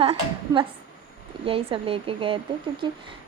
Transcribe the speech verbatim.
हाँ बस यही सब लेके गए थे, क्योंकि